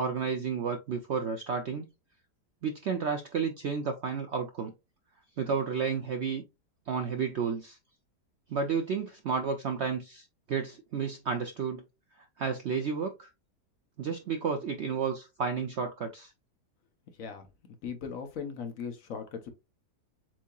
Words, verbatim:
organizing work before starting, which can drastically change the final outcome without relying heavy on heavy tools. But do you think smart work sometimes gets misunderstood as lazy work just because it involves finding shortcuts? Yeah, people often confuse shortcuts